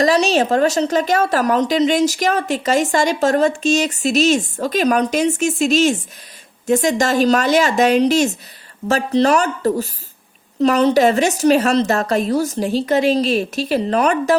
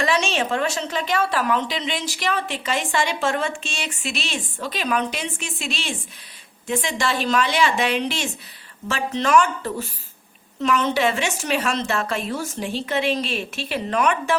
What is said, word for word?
वाला नहीं है। पर्वत श्रृंखला क्या होता है, माउंटेन रेंज क्या होती है, कई सारे पर्वत की एक सीरीज, ओके, माउंटेन्स की सीरीज, जैसे the Himalaya, the Andes, but not उस माउंट एवरेस्ट में हम द का यूज नहीं करेंगे, ठीक है, नॉट द